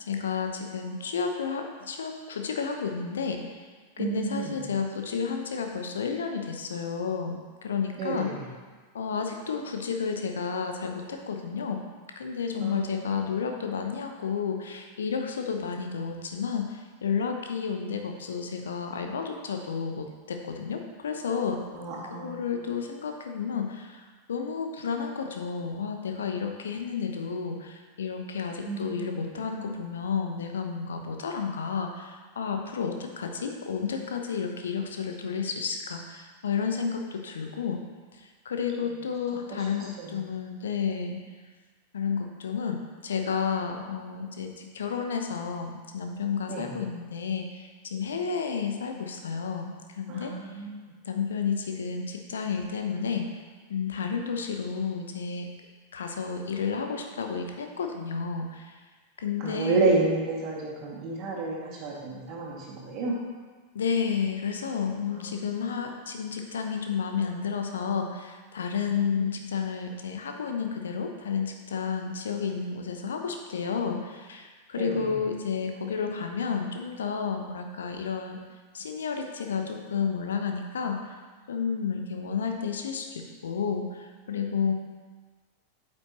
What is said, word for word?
제가 지금 취업을 하 취업 구직을 하고 있는데 근데 사실 음. 제가 구직을 한 지가 벌써 일 년이 됐어요. 그러니까 네네. 어 아직도 구직을 제가 잘 못했거든요. 근데 정말 제가 아. 노력도 많이 하고 이력서도 많이 넣었지만 연락이 온 데가 없어서 제가 알바조차도 못 했거든요. 그래서 아아. 그거를 또 생각해 보면 너무 불안한 거죠. '아 내가 이렇게 했는데도 이렇게 아직도 일을 못하는 거 보면 내가 뭔가 모자란가? 아 앞으로 어떡하지? 언제까지 이렇게 이력서를 돌릴 수 있을까?' 막 이런 생각도 들고 그리고 또 다른 답답하시겠네요. 걱정은 네. 다른 걱정은 제가 어 이제 이제 결혼해서 이제 남편과 살고 네. 있는데 지금 해외에 살고 있어요. 그런데 아. 남편이 지금 직장 일 때문에 음 다른 도시로 이제 가서 일을 하고 싶다고 얘기를 했거든요. 아 근데 원래 있는 데서 이제 그럼 이사를 하셔야 되는 상황이신 거예요? 네. 그래서 음 아. 지금 하 지금 직장이 좀 마음에 안 들어서 다른 직장을 이제 하고 있는 그대로 다른 직장 지역에 있는 곳에서 하고 싶대요. 그리고 네네. 이제 거기로 가면 좀 더 뭐랄까 이런 시니어리티가 쪼끔 올라가니까 좀 이렇게 원할 때 쉴 수도 있고 그리고